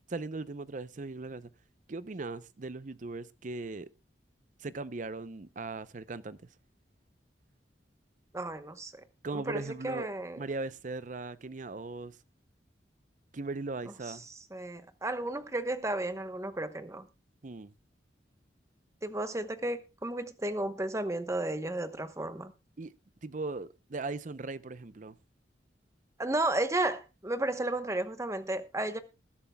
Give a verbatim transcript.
Saliendo del tema otra vez, se me vino a la cabeza. ¿Qué opinas de los youtubers que se cambiaron a ser cantantes? Ay, no sé. Me Como por parece ejemplo que, María Becerra, Kenia Oz, Kimberly no Loaiza. sé. Algunos creo que está bien, algunos creo que no. Mm. Tipo, siento que como que yo tengo un pensamiento de ellos de otra forma. Y tipo de Addison Rae, por ejemplo. No, ella me parece lo contrario, justamente. A ella